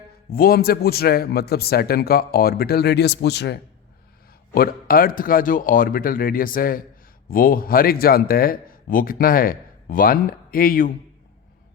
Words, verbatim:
वो हमसे पूछ रहे हैं, मतलब सैटर्न का ऑर्बिटल रेडियस पूछ रहे हैं। और अर्थ का जो ऑर्बिटल रेडियस है वो हर एक जानता है वो कितना है, वन ए यू।